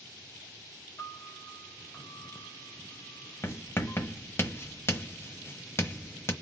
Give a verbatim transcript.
(no speech)